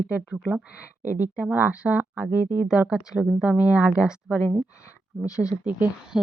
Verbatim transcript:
দিকটা ঢুকলাম। এই দিকটা আমার আসা আগেরই দরকার ছিল, কিন্তু আমি আগে আসতে পারিনি। আমি শেষের দিকে